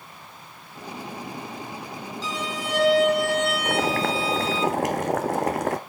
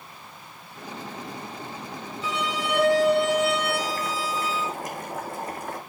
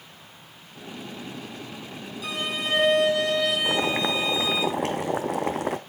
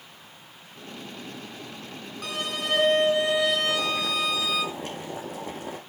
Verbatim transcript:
(no speech)